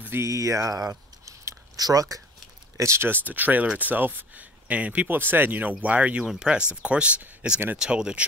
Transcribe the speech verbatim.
the uh, truck. It's just the trailer itself. And people have said, you know, why are you impressed? Of course, it's going to tow the truck.